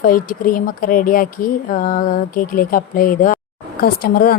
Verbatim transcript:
White ക്രീമൊക്കെ റെഡിയാക്കി കേക്കിലേക്ക് apply ചെയ്തു. Customer